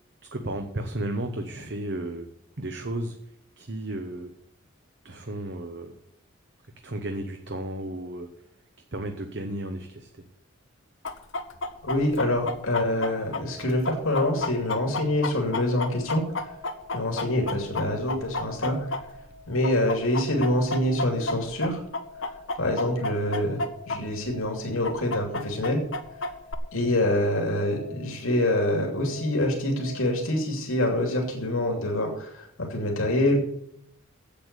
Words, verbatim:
Est-ce que, par exemple, personnellement, toi, tu fais, heu, des choses qui, heu, te font, heu, qui te font gagner du temps ou, heu, qui te permettent de gagner en efficacité? Oui, alors, heu, ce que je vais faire premièrement, c'est me renseigner sur le besoin en question. Me renseigner, pas sur les réseaux, pas sur Insta, mais heu, je vais essayer de me renseigner sur des sources sûres. Par exemple, heu, je vais essayer de me renseigner auprès d'un professionnel et heu, je vais, heu, aussi acheter tout ce qui est à acheter si c'est un loisir qui demande d'avoir un peu de matériel.